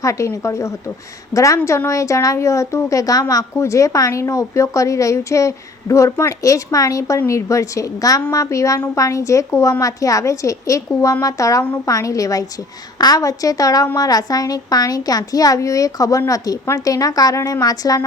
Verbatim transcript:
ફાટી નીકળ્યો હતો. ગ્રામજનોએ જણાવ્યું હતું કે ગામ આખું જે પાણીનો ઉપયોગ કરી રહ્યું છે, ઢોર પણ એ જ પાણી પર નિર્ભર છે. ગામમાં પીવાનું પાણી જે કૂવામાંથી આવે છે એ કૂવામાં તળાવનું પાણી લેવાય છે. આ વચ્ચે તળાવમાં રાસાયણિક પાણી ક્યાંથી આવ્યું એ ખબર નથી, પણ તેના કારણે માછલાના